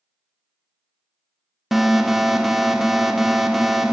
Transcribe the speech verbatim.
(no speech)